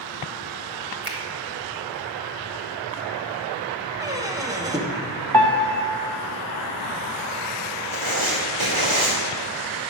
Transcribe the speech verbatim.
(no speech)